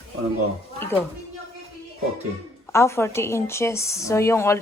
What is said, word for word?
Anong ko? Ikaw. forty. Ah, forty inches. So, yung all